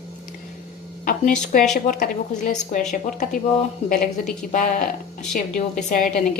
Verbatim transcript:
আপুনি স্কুৱেৰ শেপত কাটিব খুজিলে স্কুৱেৰ শেপত কাটিব, বেলেগ যদি কিবা শেপ দিব বিচাৰে তেনেকৈ